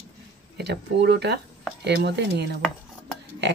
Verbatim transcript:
এটা পুরোটা এর মধ্যে নিয়ে নেব।